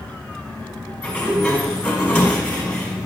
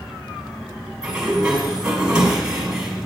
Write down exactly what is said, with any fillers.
(no speech)